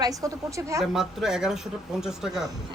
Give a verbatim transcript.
Price কত পড়ছে ভাই? মাত্র এগারোশো পঞ্চাশ টাকা।